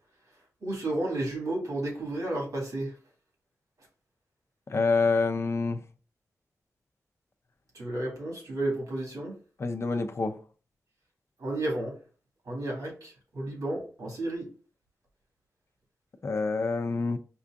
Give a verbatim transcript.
Où se rendent les jumeaux pour découvrir leur passé? Euh... Tu veux les réponses? Tu veux les propositions? Vas-y, donne-moi les pros. En Iran, en Irak, au Liban, en Syrie. Euh...